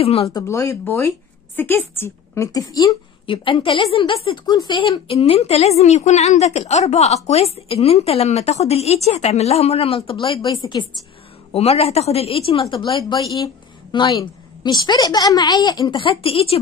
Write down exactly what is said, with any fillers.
ملتبلايد باي ستين. متفقين؟ يبقى انت لازم بس تكون فاهم ان انت لازم يكون عندك الاربع اقواس، ان انت لما تاخد ال ثمانين هتعمل لها مره ملتبلايد باي ستين ومره هتاخد ال ثمانين ملتبلايد باي ايه تسعة. مش فارق بقى معايا انت خدت ثمانين